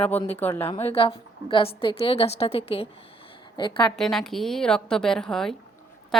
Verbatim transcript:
বন্দি করলাম। ওই গাছ থেকে গাছটা থেকে কাটলে নাকি রক্ত বের হয়।